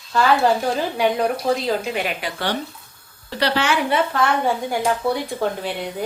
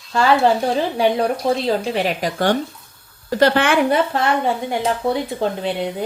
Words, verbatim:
பால் வந்து ஒரு நல்ல ஒரு கொதி கொண்டு வரட்டுக்கும். இப்போ பாருங்க, பால் வந்து நல்லா கொதித்து கொண்டு வருது.